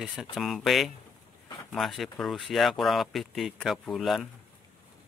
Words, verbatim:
Cempe masih berusia kurang lebih tiga bulan.